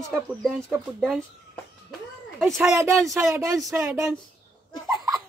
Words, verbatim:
Kaput dance, kaput dance. Ay, saya dance, saya dance, saya dance.